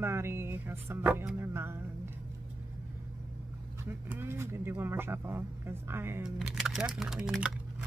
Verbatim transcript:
Somebody has somebody on their mind. Mm-mm, gonna do one more shuffle because I am definitely